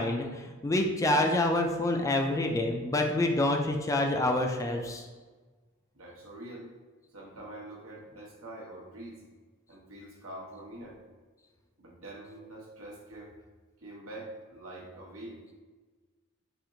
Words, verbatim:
mind. We charge our phone every day, but we don't recharge ourselves. That's so real. Sometimes I look at the sky or trees and feels calm for a minute, but then the stress came, came back like a wave.